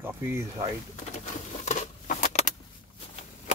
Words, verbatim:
काफ़ी साइड